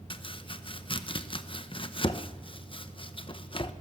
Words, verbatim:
(no speech)